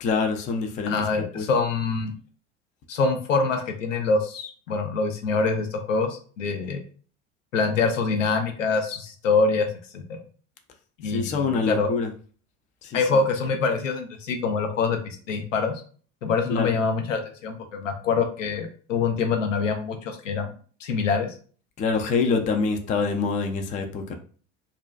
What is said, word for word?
Claro, son diferentes A ver, propuestas. son son formas que tienen los, bueno, los diseñadores de estos juegos de plantear sus dinámicas, sus historias, etcétera. Sí, son Y una claro, locura. Sí, hay juegos sí. que son muy parecidos entre sí, como los juegos de pis de disparos, que por eso no me Claro, llamaba mucho la atención, porque me acuerdo que hubo un tiempo en donde había muchos que eran similares. claro, Halo también estaba de moda en esa época.